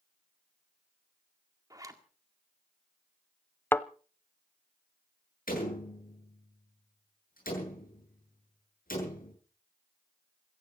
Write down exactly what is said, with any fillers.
(no speech)